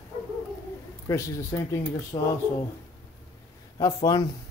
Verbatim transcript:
Chrissy's the same thing you just saw, so have fun.